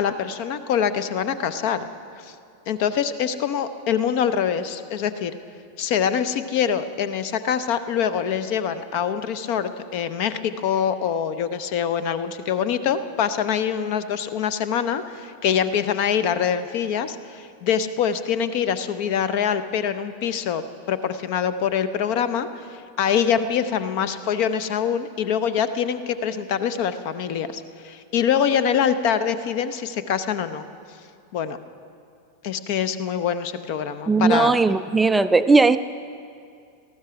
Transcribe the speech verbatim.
la persona con la que se van a casar. Entonces es como el mundo al revés, es decir, se dan el sí quiero en esa casa, luego les llevan a un resort en México o yo que sé, o en algún sitio bonito, pasan ahí unas dos, una semana, que ya empiezan ahí las redencillas, después tienen que ir a su vida real, pero en un piso proporcionado por el programa, ahí ya empiezan más follones aún y luego ya tienen que presentarles a las familias. Y luego ya en el altar deciden si se casan o no. Bueno, es que es muy bueno ese programa. Para... No, imagínate. Y ahí